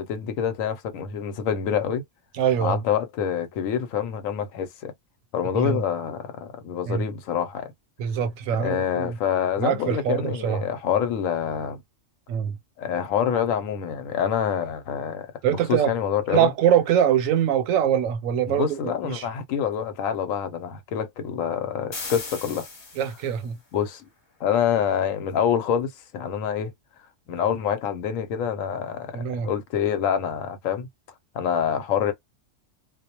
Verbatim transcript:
تدي كده تلاقي نفسك ماشي مسافة كبيرة قوي، ايوه. وقعدت وقت كبير فاهم من غير ما تحس يعني. فالموضوع ايوه. بيبقى بيبقى ظريف مم. بصراحة يعني. بالظبط فعلا. آه فزي ما معاك في بقول لك الحوار ده بصراحه. يعني حوار ال مم. آه، حوار الرياضة عموما يعني أنا آه، طب انت بخصوص بتلعب يعني موضوع بتلعب الرياضة. كوره وكده او جيم او كده، أو ولا ولا بص برضه لا أنا مفيش؟ هحكي لك بقى، تعالى بقى ده أنا هحكي لك ال- القصة كلها. احكي يا احمد. بص أنا من الأول خالص يعني أنا إيه، من أول ما وعيت على الدنيا كده أنا تمام. قلت إيه لا أنا فاهم، أنا حر